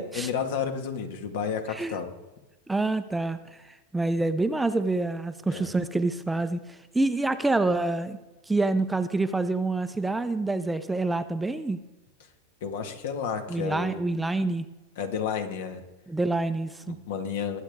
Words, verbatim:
Emirados Árabes Unidos, Dubai é a capital. Ah, tá. Mas é bem massa ver as construções que eles fazem. E, e aquela que é, no caso, queria fazer uma cidade no deserto, é lá também? Eu acho que é lá, O que é inline, o o. inline, É The Line, é The Line, isso. uma linha